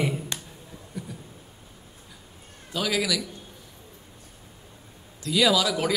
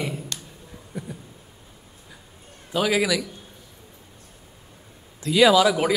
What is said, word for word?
समझ गए कि नहीं? तो ये हमारा गौड़िया